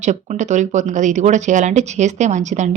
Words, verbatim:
చెప్పుకుంటే తొలగిపోతుంది కదా, ఇది కూడా చేయాలంటే చేస్తే మంచిదండి.